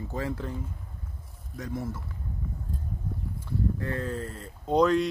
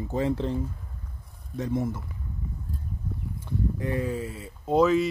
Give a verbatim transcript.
encuentren del mundo. Eh, hoy